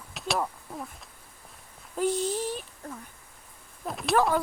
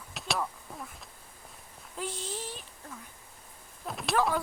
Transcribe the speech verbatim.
Ja. Ja.